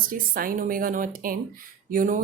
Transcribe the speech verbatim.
is sine omega naught n. You know